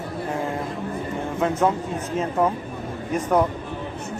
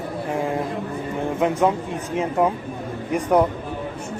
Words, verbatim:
wędzonki z miętą. Jest to